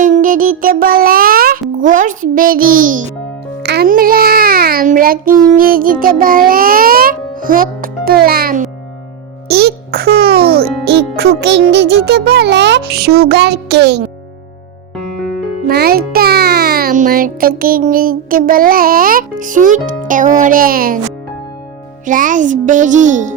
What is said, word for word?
ইংরেজিতে বলে গোসবেরি। আমরা আমরা ইংরেজিতে বলে হোপ প্লাম। ইক্ষু ইক্ষুকে ইংরেজিতে বলে সুগার কেন। মাল্টা মাল্টাকে ইংরেজিতে বলে সুইট অরেঞ্জ। রাসবেরি